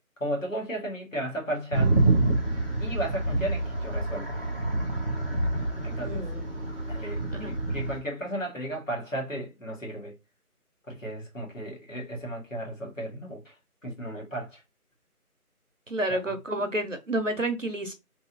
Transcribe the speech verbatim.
Como tú confías en mí, te vas a parchar y vas a confiar en que yo resuelvo. Entonces, que, que, que cualquier persona te diga parchate no sirve. Porque es como que ese man que va a resolver, no, pues no me parcho. Claro, co- como que no, no me tranquilizo.